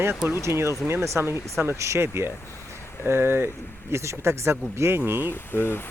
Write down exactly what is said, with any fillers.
My jako ludzie nie rozumiemy samych, samych siebie. Jesteśmy tak zagubieni